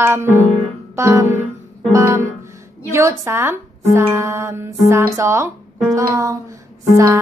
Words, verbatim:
ปั๊มปั๊มปั๊มหยุดสามสามสามสองสองสาม